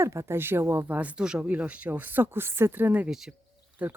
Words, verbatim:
Herbata ziołowa z dużą ilością soku z cytryny, wiecie, tylko